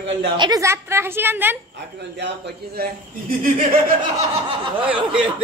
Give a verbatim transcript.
এটা যাত্রা হাসি গান দেন।